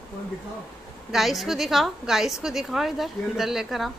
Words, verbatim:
Guys को दिखाओ, guys को दिखाओ, इधर इधर लेकर आओ।